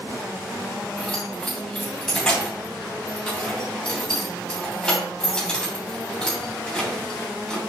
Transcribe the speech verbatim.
(no speech)